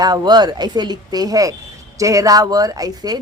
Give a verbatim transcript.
चेहऱ्यावर ऐसे लिखते हैं, चेहरावर ऐसे